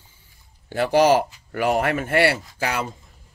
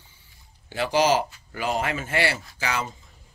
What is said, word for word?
แล้วก็รอให้มันแห้งกาว